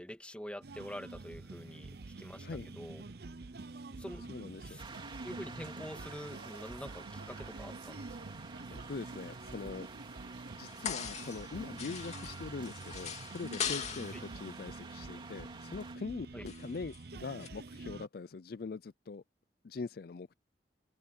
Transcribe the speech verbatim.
歴史をやっておられたというふうに聞きましたけど、はい、そのそうなんですよ。いうふうに転校するな、なんかきっかけとかあったんですか？そうですね、その実はその今留学してるんですけど、それで先生こっちに在籍していて、その国に行くためが目標だったんですよ。自分のずっと人生の目